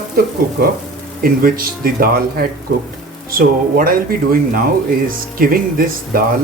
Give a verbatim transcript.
The cooker in which the dal had cooked. So what I'll be doing now is giving this dal